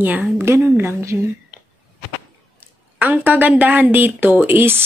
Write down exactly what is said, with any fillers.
Yan, ganun lang yun. Ang kagandahan dito is